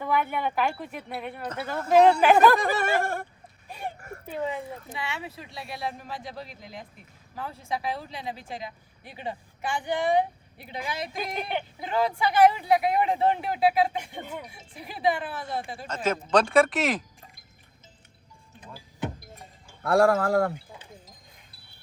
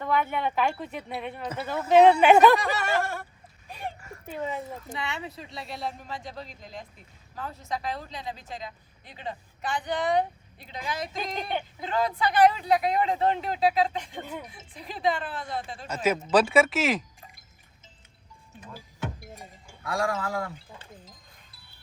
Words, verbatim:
तो वाजल्याला काय ऐकूच येत नाही त्याच्यामुळे त्याचा उपयोग नाही. नाही आम्ही शूटला गेल्यावर मी मजा बघितलेली असती. मावशी सकाळी उठल्या ना बिचाऱ्या इकडं काजल इकडं गायत्री रोज सकाळी उठल्या का एवढे दोन ड्युट्या करतात सगळी दारा वाजवतात. ते बंद कर की अलाराम अलाराम